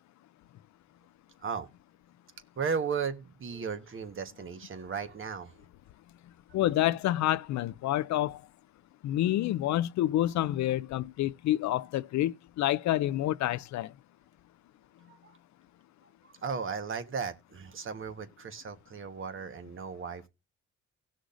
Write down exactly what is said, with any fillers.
Oh, where would be your dream destination right now? Oh, that's a hard one. Part of me wants to go somewhere completely off the grid, like a remote island. Oh, I like that. Somewhere with crystal clear water and no Wi